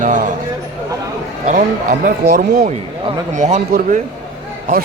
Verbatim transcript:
না, কারণ আপনার কর্মই আপনাকে মহান করবে।